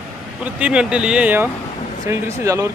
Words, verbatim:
पूरे तीन घंटे लिए यहाँ सेंट तेरेसा जालोर